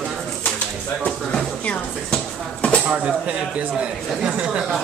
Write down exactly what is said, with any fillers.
Yeah. Hard to pick, isn't it?